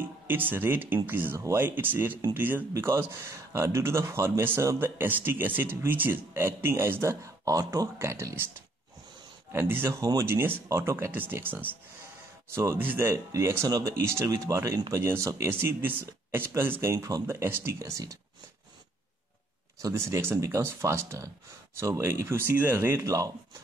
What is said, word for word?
its rate increases. Why its rate increases? Because uh, due to the formation of the acetic acid, which is acting as the autocatalyst, and this is a homogeneous autocatalyst reactions. So this is the reaction of the ester with water in presence of acid. This H plus is coming from the acetic acid. So this reaction becomes faster. So if you see the rate law,